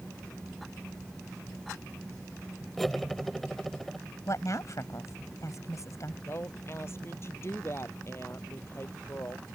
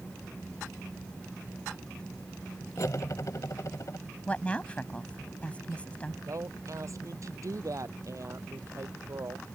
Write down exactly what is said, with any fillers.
What now, Freckles? Asked Missus Duncan. Don't ask me to do that, Aunt, replied Pearl.